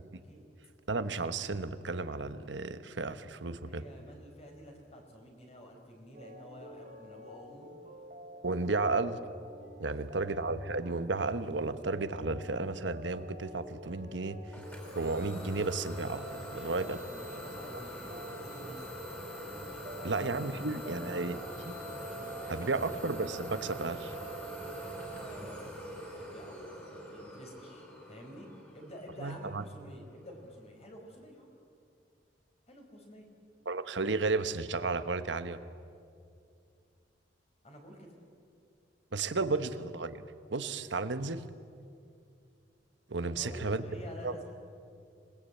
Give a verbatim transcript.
لا لا، مش على السن، بتكلم على الفئة في الفلوس وكده. هي مثلا الفئه دي اللي هتدفع تسعمية جنيه او ألف جنيه، لان هو هياخد من ابوه او امه. ونبيع أقل، يعني التارجت على الفئة دي ونبيع أقل، ولا التارجت على الفئة مثلا اللي هي ممكن تدفع تلتمية جنيه اربعمية جنيه بس نبيع أكتر، من رأيك أنا؟ لا، تدفع تلتمية جنيه بس تبيع اكتر. لا يا عم، في يعني هتبيع أكتر بس المكسب أقل. اه هتبيع اكتر ما ت- ما تريسكش، فاهمني؟ ابدا ابدا يا والله عم ب طبعا. خمسمية، ابدا ب خمسمية، حلو خمسمية، حلو خمسمية. ولا نخليه غالي بس نشتغل على كواليتي عالية. انا بقول كده. بس كده البادجت هتتغير. بص تعالى ننزل ونمسكها اه بنت. هي لا لازقه.